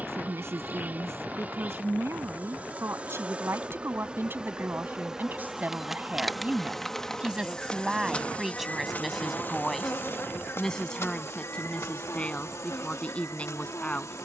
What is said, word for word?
said Missus Eames, because Mary thought she would like to go up into the girl's room and fiddle the hair, you know. She's a sly creature, is Missus Boyce, Missus Hearn said to Missus Dale before the evening was out.